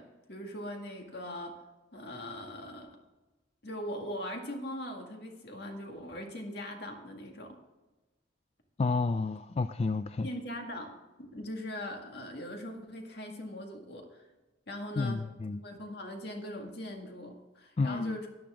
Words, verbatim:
比如说那个呃，就是我我玩惊慌万，我特别喜欢，就是我玩剑家党的那种。哦，OK OK，店家的，就是呃，有的时候会开一些模组，然后呢，就嗯嗯会疯狂的建各种建筑，然后就嗯。是